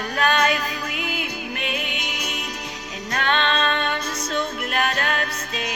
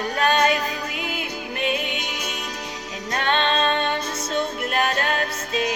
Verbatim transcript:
life we made, and I'm so glad I've stayed.